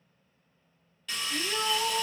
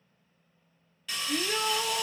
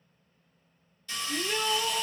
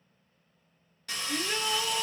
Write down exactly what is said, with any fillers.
(no speech)